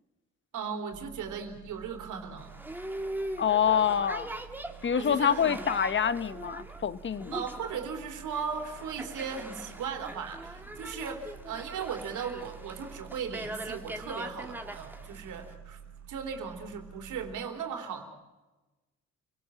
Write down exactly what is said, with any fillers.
嗯，我就觉得有这个可能。哦，比如说他会打压你吗？否定你？呃，或者就是说说一些很奇怪的话，就是呃，因为我觉得我我就只会联 Pero de 系 los 我 que 特 no 别好 hacen 的朋 nada. 友，就是就那种就是不是没有那么好